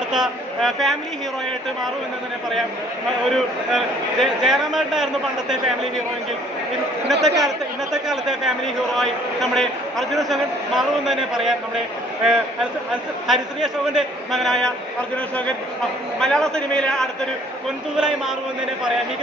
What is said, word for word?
Family hero ആയിട്ട് മാറും എന്ന് തന്നെ പറയാം. ഒരു ജയറാമേട്ടനായിരുന്നു പണ്ടത്തെ ഫാമിലി ഹീറോ എങ്കിൽ ഇന്നത്തെ കാലത്ത് ഇന്നത്തെ കാലത്തെ ഫാമിലി ഹീറോ ആയി നമ്മുടെ അർജുന അശോകൻ മാറുമെന്ന് തന്നെ പറയാം. നമ്മുടെ ഹരിശ്രീ അശോകന്റെ മകനായ അർജുന അശോകൻ മലയാള സിനിമയിലെ അടുത്തൊരു പൊൻതൂവലായി മാറുമെന്ന് തന്നെ പറയാം.